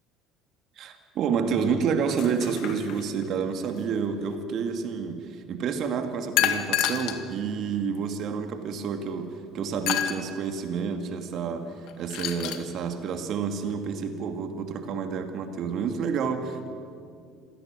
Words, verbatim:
Pô, Matheus, muito legal saber dessas coisas de você, cara. Eu não sabia. Eu, eu fiquei, assim, impressionado com essa apresentação e você era a única pessoa que eu, que eu sabia que tinha esse conhecimento, tinha essa, essa, essa aspiração, assim. Eu pensei, pô, vou, vou trocar uma ideia com o Matheus. Mas muito legal.